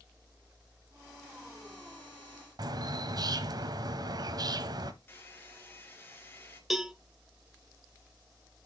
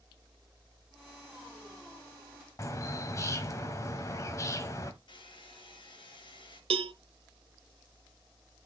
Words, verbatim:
(no speech)